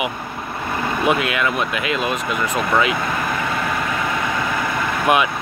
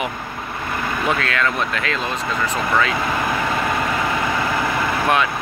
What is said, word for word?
looking at them with the halos because they're so bright. But